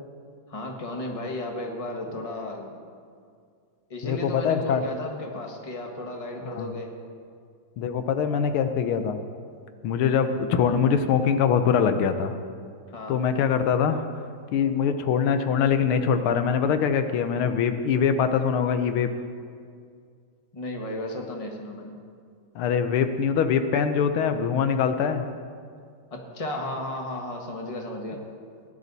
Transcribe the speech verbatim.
हाँ क्यों नहीं भाई, आप एक बार थोड़ा, मेरे इसीलिए को तो पता मैंने है कॉल स्टार्ट। किया था आपके पास कि आप थोड़ा गाइड कर हाँ, दोगे। देखो पता है मैंने कैसे किया था। मुझे जब छोड़ मुझे स्मोकिंग का बहुत बुरा लग गया था। तो हाँ। मैं क्या करता था कि मुझे छोड़ना है छोड़ना है, लेकिन नहीं छोड़ पा रहा। मैंने पता क्या क्या किया, मैंने वेप ई वेप आता सुना होगा, ई वेप। नहीं भाई, वैसा तो नहीं सुना मैंने। अरे वेप नहीं होता, वेप पेन जो होता है धुआं निकालता है। अच्छा हाँ हाँ हाँ हाँ, समझ गया समझ गया।